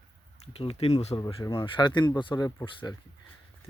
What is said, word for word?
এটা হলো তিন বছর বয়সের, মানে সাড়ে তিন বছরে পড়ছে আর কি।